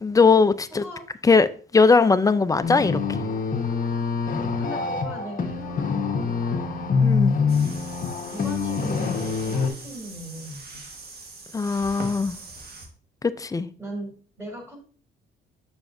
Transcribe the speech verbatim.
너 진짜 걔 여자랑 만난 거 맞아? 이렇게. 근데 뭔가 내가 생각해보면 음. 이번 식으로 커플. 아, 그치. 난 내가 커